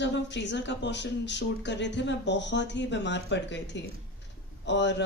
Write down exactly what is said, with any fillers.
जब हम फ्रीज़र का पोर्शन शूट कर रहे थे मैं बहुत ही बीमार पड़ गई थी और